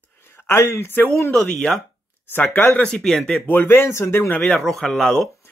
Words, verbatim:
Al segundo día, saca el recipiente, volvé a encender una vela roja al lado,